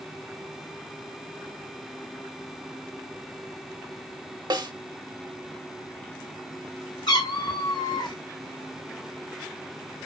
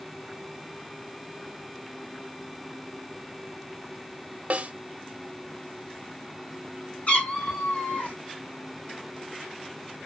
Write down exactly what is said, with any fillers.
(no speech)